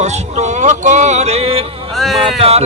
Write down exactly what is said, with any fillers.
কষ্ট করে মাতার